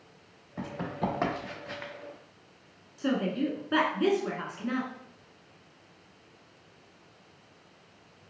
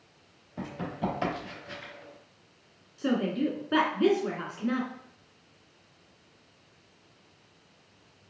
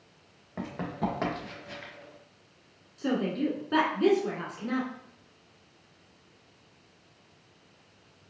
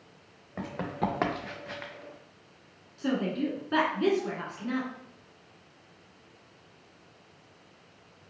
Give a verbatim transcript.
So they do, but this warehouse cannot.